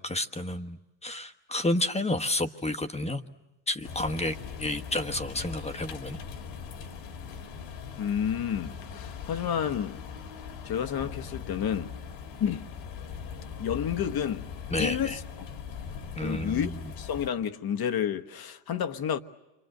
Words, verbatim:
그랬을 때는 큰 차이는 없어 보이거든요. 지 관객의 입장에서 생각을 해 보면. 음. 하지만 제가 생각했을 때는 음. 연극은 네네. 일회성, 그 음. 유일성이라는 게 존재를 한다고 생각